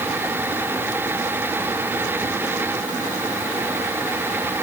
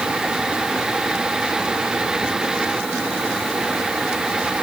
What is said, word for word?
(no speech)